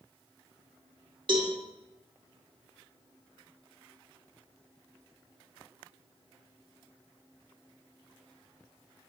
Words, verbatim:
(no speech)